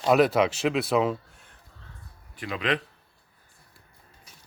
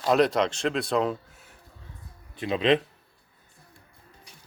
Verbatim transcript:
Ale tak, szyby są... Dzień dobry.